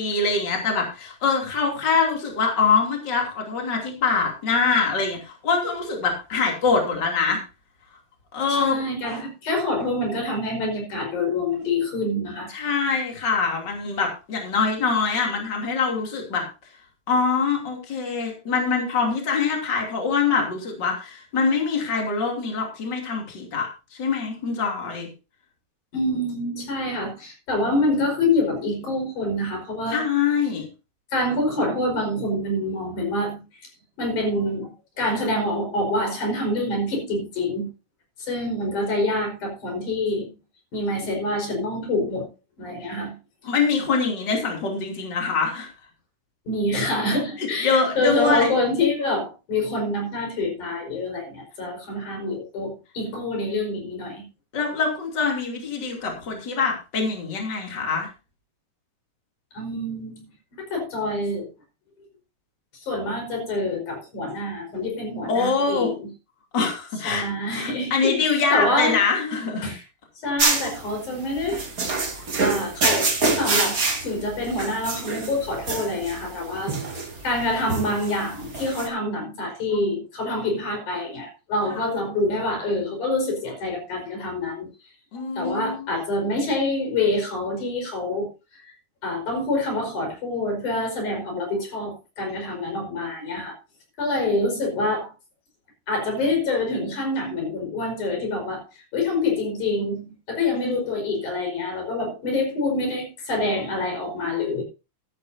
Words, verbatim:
อะไรอย่างเงี้ยแต่แบบเออเขาแค่รู้สึกว่าอ๋อเมื่อกี้ขอโทษนะที่ปาดหน้าอะไรอย่างเงี้ยอ้วนก็รู้สึกแบบหายโกรธหมดแล้วนะเออใช่การแค่ขอโทษมันก็ทำให้บรรยากาศโดยรวมมันดีขึ้นนะคะใช่ค่ะมันแบบอย่างน้อยๆอ่ะมันทำให้เรารู้สึกแบบอ๋อโอเคมันมันพร้อมที่จะให้อภัยเพราะอ้วนแบบรู้สึกว่ามันไม่มีใครบนโลกนี้หรอกที่ไม่ทำผิดอ่ะใช่ไหมคุณจอยอืมใช่ค่ะแต่ว่ามันก็ขึ้นอยู่กับอีโกคนนะคะเพราะว่าใช่การพูดขอโทษบางคนมันมองเป็นว่ามันเป็นการแสดงออกออกว่าฉันทำเรื่องนั้นผิดจริงๆซึ่งมันก็จะยากกับคนที่มี mindset ว่าฉันต้องถูกหมดอะไรอย่างเงี้ยค่ะมันมีคนอย่างนี้ในสังคมจริงๆนะคะมีค่ะเยอะโดยเฉด้วยพาะคนที่แบบมีคนนับหน้าถือตาเยอะอะไรเงี้ยจะค่อนข้างมีตัวอีโก้ในเรื่องนี้หน่อย แล้วแล้วคุณจอยมีวิธีดีลกับคนที่แบบเป็นอย่างนี้ยังไงคะอืมถ้าเกิดจอยส่วนมากจะเจอกับหัวหน้าคนที่เป็นหัวหโอ้น้าตัวเองใช่อันนี้ดิวยาแต่กว่าเลยนะใช่แต่เขาจะไม่ได้อ่าเขาสำหรับถึงจะเป็นหัวหน้าแล้วเขาไม่พูดขอโทษอะไรเงี้ยค่ะแต่ว่าการกระทำบางอย่างที่เขาทำหลังจากที่เขาทำผิดพลาดไปเงี้ยเราก็รับรู้ได้ว่าเออเขาก็รู้สึกเสียใจกับการกระทำนั้น อืแต่ว่ามอาจจะไม่ใช่เวเขาที่เขาอ่าต้องพูดคำว่าขอโทษเพื่อแสดงความรับผิดชอบการกระทำนั้นออกมาเนี่ยค่ะก็เลยรู้สึกว่าอาจจะไม่ได้เจอถึงขั้นหนักเหมือนคุณอ้วนเจอที่แบบว่าเอ้ยทำผิดจริงๆแล้วก็ยังไม่รู้ตัวอีกอะไรเงี้ยแล้วก็แบบไม่ได้พูดไม่ได้แสดงอะไรออกมาเลย